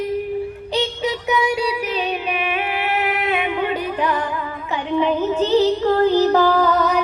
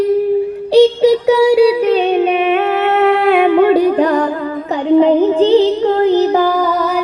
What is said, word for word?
एक कर दे ले मुड़दा कर नहीं जी कोई बात।